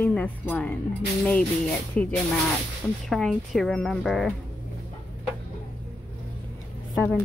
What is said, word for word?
this one maybe at T J Maxx. I'm trying to remember. seven